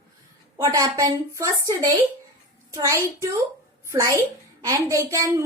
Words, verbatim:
What happened? First they try to fly and they can